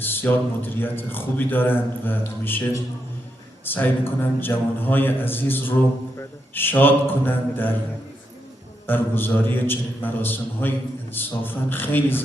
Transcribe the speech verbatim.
بسیار مدیریت خوبی دارند و همیشه سعی میکنند جوانهای عزیز رو شاد کنند در برگزاری چنین مراسم‌های انصافاً خیلی